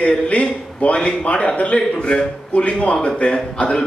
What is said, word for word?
boiling ಮಾಡಿ ಅದರಲ್ಲೇ ಇಟ್ಬಿಟ್ರೆ ಕೂಲಿಂಗು ಆಗುತ್ತೆ, ಅದ್ರಲ್ಲಿ